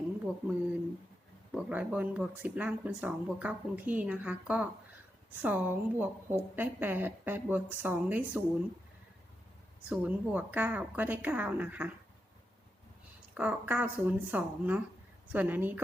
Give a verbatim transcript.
บวกหมื่นบวกร้อยบนบวกสิบล่างคูณสองบวกเก้าคงที่นะคะก็สองบวกหกได้แปด แปดบวกสองได้ศูนย์ ศูนย์บวกเก้าก็ได้เก้านะคะก็เก้าศูนย์สองเนาะส่วนอันนี้ก็